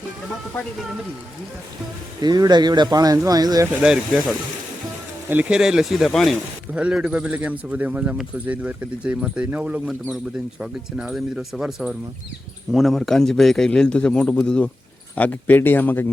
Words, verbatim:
ટીવડા કેવડા પાણી જો અહીં તો ડાયરેક્ટ બેસાડ્યું એટલે ખેરા એટલે સીધા પાણીમાં. હેલો યુટ્યુબ ફેમિલી, કેમ છો બધા? મજામાં તો જય દ્વારકાથી જય માતા. નવા વ્લોગમાં તમારું બધાનું સ્વાગત છે. ને આજે મિત્રો સવાર સવારમાં હું ને અમારા કાનજીભાઈ કંઈક લઈ લીધું છે મોટું બધું. જો આ કંઈક પેટી આમાં કંઈક